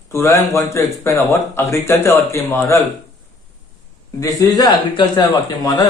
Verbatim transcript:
Today I am going to explain about agriculture working model. This is the agriculture working model.